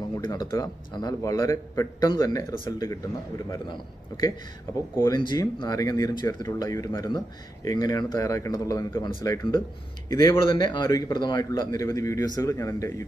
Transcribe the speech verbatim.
കൂടി നടത്തുക. എന്നാൽ വളരെ പെട്ടെന്ന് തന്നെ റിസൾട്ട് കിട്ടുന്ന ഒരു മരുന്നാണ്. ഓക്കെ, അപ്പോൾ കോലഞ്ചിയും നാരങ്ങ നീരും ചേർത്തിട്ടുള്ള ഈ ഒരു മരുന്ന് എങ്ങനെയാണ് തയ്യാറാക്കേണ്ടതെന്നുള്ളത് നിങ്ങൾക്ക് മനസ്സിലായിട്ടുണ്ട്. ഇതേപോലെ തന്നെ ആരോഗ്യപ്രദമായിട്ടുള്ള നിരവധി വീഡിയോസുകൾ ഞാൻ എൻ്റെ